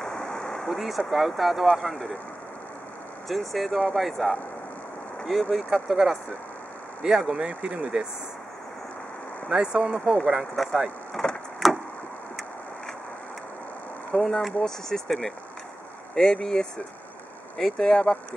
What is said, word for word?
ボディショックアウタードアハンドル、純正ドアバイザー、ユーブイ カットガラス、リアご面フィルムです。内装の方をご覧ください。盗難防止システム、エービーエス、エイトエアバッグ、